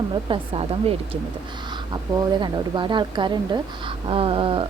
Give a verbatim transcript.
നമ്മൾ പ്രസാദം മേടിക്കുന്നത്. അപ്പോൾ ഇത് കണ്ട ഒരുപാട് ആൾക്കാരുണ്ട്.